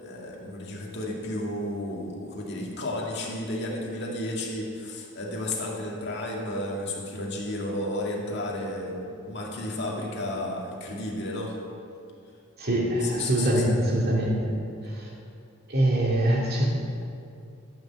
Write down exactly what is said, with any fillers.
eh, uno dei giocatori più, come dire, iconici degli anni duemiladieci, eh, devastante nel prime, eh, sul tiro a giro, a rientrare, un marchio di fabbrica incredibile, no? Sì, eh, Sì, sì, sì, assolutamente, sì. assolutamente. E c'è